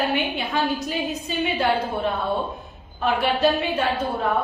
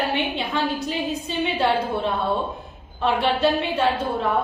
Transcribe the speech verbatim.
में यहाँ निचले हिस्से में दर्द हो रहा हो और गर्दन में दर्द हो रहा हो